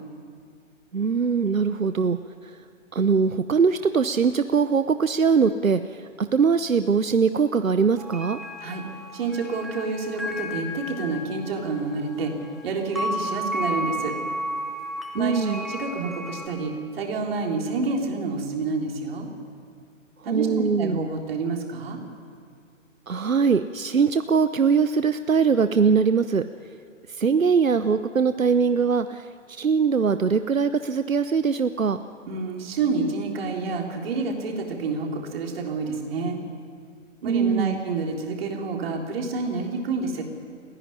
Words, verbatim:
うーん、なるほど。あの、他の人と進捗を報告し合うのって、後回し防止に効果がありますか？はい、進捗を共有することで適度な緊張感も生まれて、やる気が維持しやすくなるんです。毎週短く報告したり、作業前に宣言するのもおすすめなんですよ。ほ試してみたい方法ってありますか？う。はい、進捗を共有するスタイルが気になります。宣言や報告のタイミングは、頻度はどれくらいが続けやすいでしょうか？うん、週にいち、にかいや区切りがついた時に報告する人が多いですね。無理のない頻度で続ける方がプレッシャーになりにくいんです。